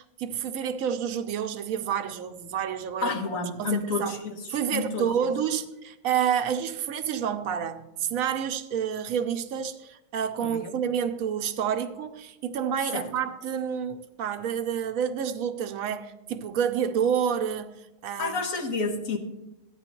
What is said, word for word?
Tipo, fui ver aqueles dos judeus, havia vários, houve vários agora. Ah, eu amo, amo todos. Fui ver amo todos. todos. Uh, as minhas preferências vão para cenários uh, realistas, uh, com um fundamento histórico e também certo. a parte pá, de, de, de, das lutas, não é? Tipo, gladiador. Uh, ah, gostas desse tipo?